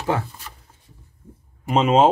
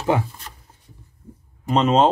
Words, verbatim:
Opa. Manual.